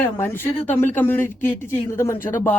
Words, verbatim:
മനുഷ്യർ തമ്മിൽ കമ്മ്യൂണിക്കേറ്റ് ചെയ്യുന്നത് മനുഷ്യരുടെ